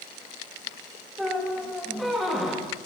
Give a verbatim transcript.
(no speech)